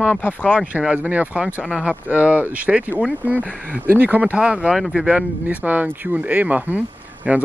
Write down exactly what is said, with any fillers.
mal ein paar Fragen stellen. Also wenn ihr Fragen zu Anna habt, äh, stellt die unten in die Kommentare rein und wir werden nächstes Mal ein Q und A machen.